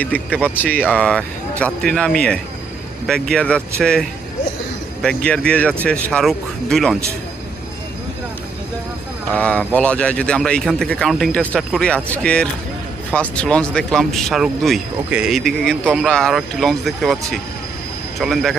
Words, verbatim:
দেখতে পাচ্ছি যাত্রী নামিয়ে ব্যাক গিয়ার যাচ্ছে, ব্যাক গিয়ার দিয়ে যাচ্ছে শাহরুখ দুই লঞ্চ। বলা যায় যদি আমরা এইখান থেকে কাউন্টিংটা স্টার্ট করি, আজকের ফার্স্ট লঞ্চ দেখলাম শাহরুখ দুই। ওকে, এইদিকে কিন্তু আমরা আরও একটি লঞ্চ দেখতে পাচ্ছি, চলেন দেখা।